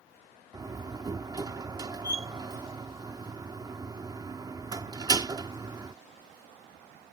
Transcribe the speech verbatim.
(no speech)